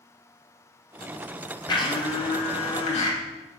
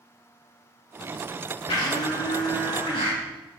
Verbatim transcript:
(no speech)